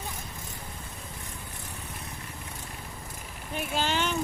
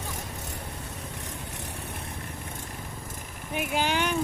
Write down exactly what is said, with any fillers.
Pegang.